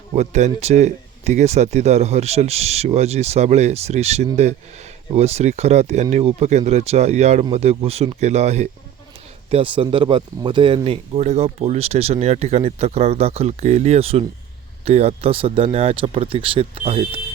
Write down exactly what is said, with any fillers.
व त्यांचे तिघे साथीदार हर्षल शिवाजी साबळे, श्री शिंदे व श्री खरात यांनी उपकेंद्राच्या यार्डमध्ये घुसून केला आहे. त्या संदर्भात मधे यांनी गोडेगाव पोलीस स्टेशन या ठिकाणी तक्रार दाखल केली असून ते आत्ता सध्या न्यायाच्या प्रतीक्षेत आहेत.